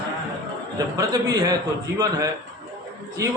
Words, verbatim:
जब पृथ्वी है तो जीवन है, जीवन